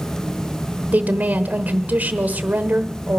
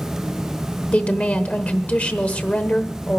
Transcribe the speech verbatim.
They demand unconditional surrender or